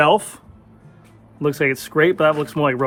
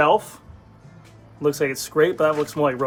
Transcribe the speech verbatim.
Elf. Looks like it's scraped, but that looks more like